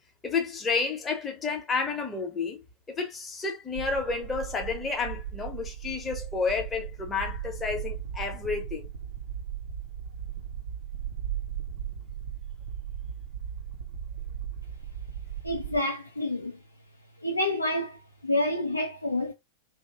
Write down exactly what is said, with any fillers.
If it rains, I pretend I'm in a movie. If it sit near a window, suddenly I'm no mischievous poet when romanticizing everything. Exactly. Even while wearing headphones,